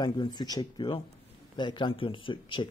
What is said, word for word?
Ekran görüntüsü çek diyor ve ekran görüntüsü çek.